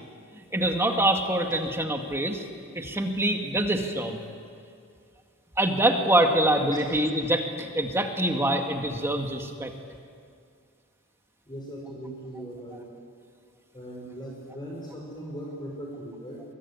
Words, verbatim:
It does not ask for attention or praise, it simply does its job. And that quiet reliability is exact- exactly why it deserves respect. Yes, absolutely, you're right. And like when something works perfectly, right?